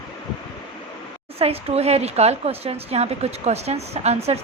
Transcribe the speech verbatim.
exercise two है recall questions, यहाँ पे कुछ क्वेश्चंस आंसर